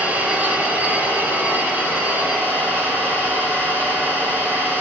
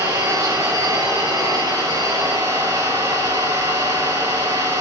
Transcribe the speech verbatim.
(no speech)